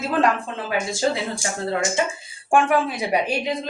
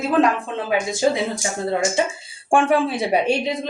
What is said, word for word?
দিব, নাম phone number address সহ, দেন হচ্ছে আপনাদের অর্ডারটা কনফার্ম হয়ে যাবে। আর এই ড্রেসগুলো